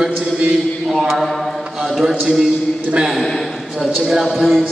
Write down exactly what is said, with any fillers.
DirecTV or uh, DirecTV Demand. So check it out, please.